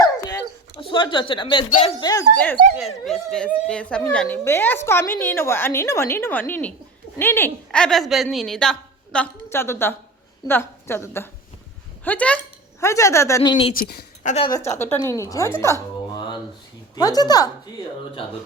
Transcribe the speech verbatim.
সহ্য হচ্ছে না। বেশ বেশ বেশ বেশ বেশ বেশ বেশ বেশ আমি জানি, বেশ আমি নিয়ে নেবো নিয়ে নেবো নিয়ে নেবো নিয়ে নি নিয়ে নি হ্যাঁ বেশ বেশ নিয়ে নি দাও দাও চাদর দাও দাও চাদর দাও হয়েছে হয়েছে দাদা নিয়ে নিয়েছি দাদা চাদরটা নিয়ে নিয়েছি হয়েছে তো হয়েছে তো